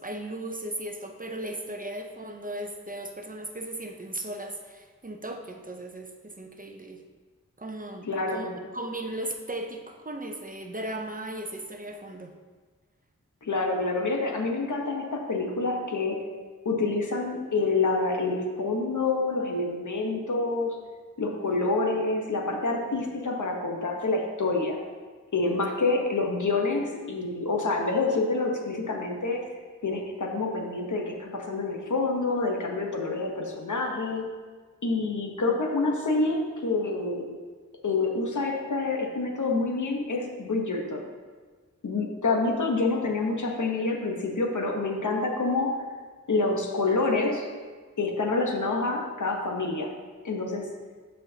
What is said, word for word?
hay luces y esto, pero la historia de fondo es de dos personas que se sienten solas en Tokio, entonces es, es increíble como, Claro, como combina lo estético con ese drama y esa historia de fondo. claro, claro. Mira que a mí me encantan estas películas que utilizan eh, la- el fondo, los elementos, los colores, la parte artística para contarte la historia. Eh, más que los guiones y, o sea, en vez de decírtelo explícitamente, tienes que estar como pendiente de qué está pasando en el fondo, del cambio de colores del personaje. Y creo que una serie que eh, usa este, este método muy bien es Bridgerton. Te admito, yo no tenía mucha fe en ella al principio, pero me encanta cómo los colores están relacionados a cada familia. Entonces,